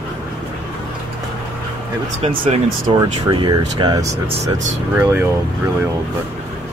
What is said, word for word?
It's been sitting in storage for years, guys. It's it's really old, really old, but